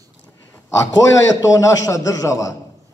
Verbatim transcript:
A koja je to naša država